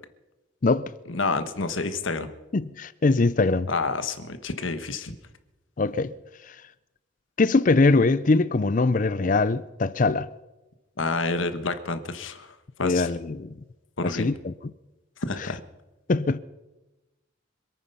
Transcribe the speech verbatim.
Nope. No, antes no sé, Instagram. Es Instagram. Ah, su mecha, qué difícil. Ok. ¿Qué superhéroe tiene como nombre real T'Challa? Ah, era el Black Panther. Era Fácil, el por fin. facilito, ¿no?